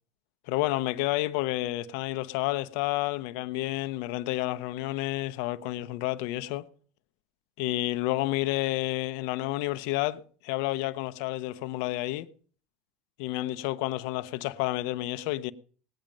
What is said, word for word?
Pero bueno, me quedo ahí porque están ahí los chavales, tal, me caen bien, me renta ir a las reuniones, hablar con ellos un rato y eso. Y luego me iré en la nueva universidad, he hablado ya con los chavales del Fórmula de ahí y me han dicho cuándo son las fechas para meterme y eso y tiene